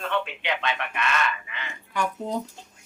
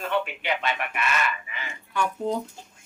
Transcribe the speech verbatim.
เขาเป็นแบบปลายปากกานะขอบปู